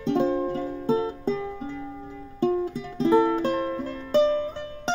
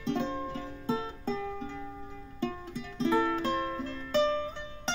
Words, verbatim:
(no speech)